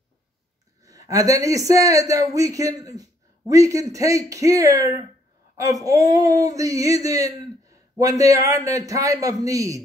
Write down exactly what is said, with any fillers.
And then he said that we can, we can take care of all the Yidden when they are in a time of need.